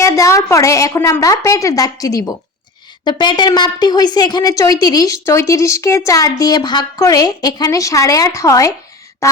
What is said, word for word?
দেওয়ার পরে এখন আমরা পেটের দাগটি দিব। তো পেটের মাপটি হয়েছে এখানে চৌত্রিশ, চৌত্রিশকে চার দিয়ে ভাগ করে এখানে সাড়ে আট হয়।